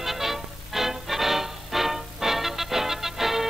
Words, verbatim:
(no speech)